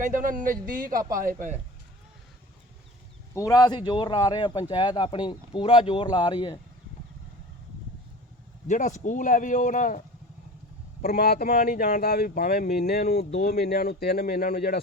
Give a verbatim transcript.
ਕਹਿੰਦੇ ਉਹਨਾਂ ਨਜ਼ਦੀਕ ਆਪਾਂ ਆਏ ਪਏ ਪੂਰਾ ਅਸੀਂ ਜ਼ੋਰ ਲਾ ਰਹੇ ਹਾਂ ਪੰਚਾਇਤ ਆਪਣੀ ਪੂਰਾ ਜ਼ੋਰ ਲਾ ਰਹੀ ਹੈ ਜਿਹੜਾ ਸਕੂਲ ਹੈ ਵੀ ਉਹ ਨਾ परमात्मा नहीं जानता भी भावें महीने नूं दो महीनों नूं तीन महीनों नूं जिहड़ा